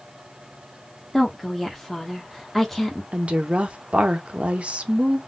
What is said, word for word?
Don't go yet, Father. I can't. And a rough bark lies smooth